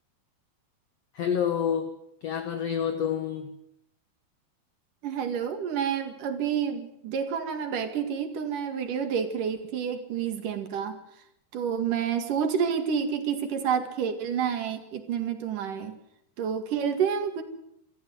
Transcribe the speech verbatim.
Hello. क्या कर रही हो तुम? हेलो। मैं अभी, देखो ना, मैं बैठी थी तो मैं वीडियो देख रही थी एक क्विज गेम का। तो मैं सोच रही थी कि किसी के साथ खेलना है, इतने में तुम आए। तो खेलते हैं हम कुछ।